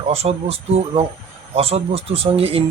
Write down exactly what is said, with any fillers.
অসৎ বস্তু এবং অসৎ বস্তুর সঙ্গে